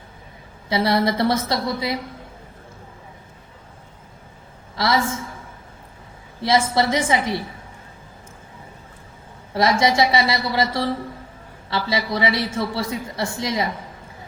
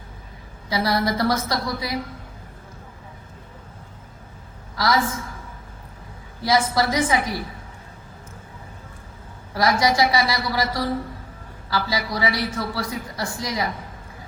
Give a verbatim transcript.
त्यांना नतमस्तक होते। आज या स्पर्धेसाठी राज्याच्या कानाकोपऱ्यातून आपल्या कोराडी इथे उपस्थित असलेल्या